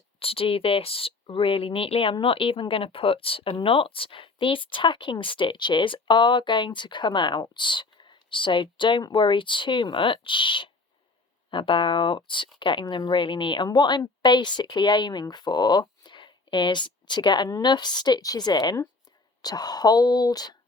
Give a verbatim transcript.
to do this really neatly. I'm not even going to put a knot. These tacking stitches are going to come out, so don't worry too much about getting them really neat. And what I'm basically aiming for is to get enough stitches in to hold